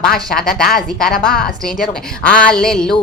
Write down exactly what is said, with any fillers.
Ba, sha, da, da, zi, ka, da, ba, stranger हो गए. Hallelujah.